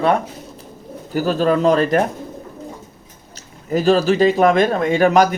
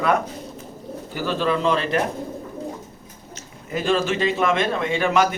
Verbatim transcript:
তৃতীয় জোড়া নর, এটা এই জোড়া দুইটাই ক্লাবের, এটার মাদি